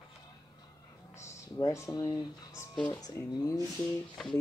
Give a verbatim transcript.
wrestling, sports, and music.